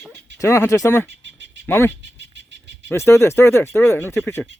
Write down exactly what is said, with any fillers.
Turn around, Hunter, Summer. Mommy. Wait, stay right there, stay right there, stay right there. Let me take a picture.